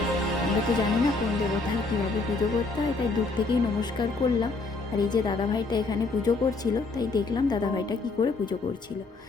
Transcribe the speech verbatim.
আমরা তো জানি না কোন দেবতার কীভাবে পুজো করতে হয়, তাই দূর থেকেই নমস্কার করলাম। আর এই যে দাদাভাইটা এখানে পুজো করছিল, তাই দেখলাম দাদাভাইটা কী করে পুজো করছিল।